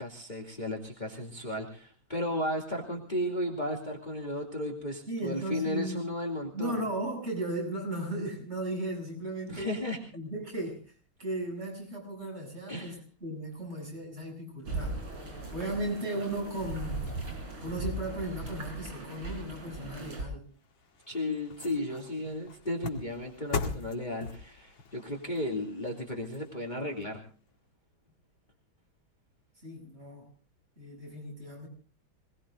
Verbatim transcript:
sexy, a la chica sensual, pero va a estar contigo y va a estar con el otro y pues Sí, tú al fin eres entonces, uno del no, montón. no, que yo no, no, no dije eso, simplemente dije que, que una chica poco agraciada pues tiene como ese- esa dificultad. Obviamente uno con, uno siempre va a poner una persona que esté con uno, una persona leal. Sí, sí, yo sí es definitivamente una persona leal. Yo creo que el- las diferencias se pueden arreglar. Sí, no, eh, definitivamente.